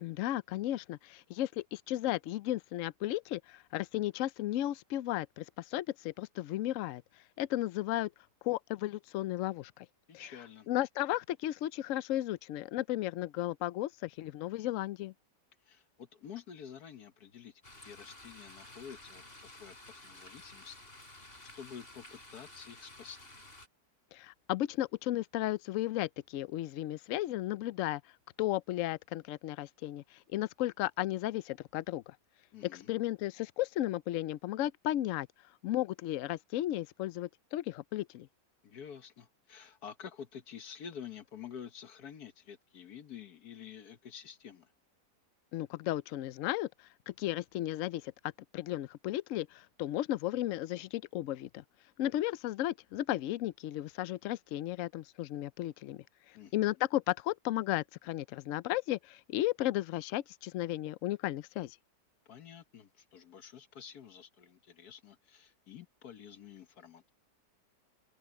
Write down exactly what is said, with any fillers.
Да, конечно. Если исчезает единственный опылитель, растение часто не успевает приспособиться и просто вымирает. Это называют коэволюционной ловушкой. Печально. На островах такие случаи хорошо изучены, например, на Галапагосах или в Новой Зеландии. Вот можно ли заранее определить, какие растения находятся вот в такой опасной зависимости, чтобы попытаться их спасти? Обычно ученые стараются выявлять такие уязвимые связи, наблюдая, кто опыляет конкретное растение и насколько они зависят друг от друга. Мгм. Эксперименты с искусственным опылением помогают понять, могут ли растения использовать других опылителей. Ясно. А как вот эти исследования помогают сохранять редкие виды или экосистемы? Ну, когда ученые знают, какие растения зависят от определенных опылителей, то можно вовремя защитить оба вида. Например, создавать заповедники или высаживать растения рядом с нужными опылителями. Именно Мгм. такой подход помогает сохранять разнообразие и предотвращать исчезновение уникальных связей. Понятно. Что ж, большое спасибо за столь интересную и полезную информацию.